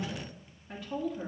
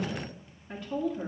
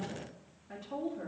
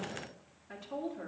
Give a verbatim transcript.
I told her.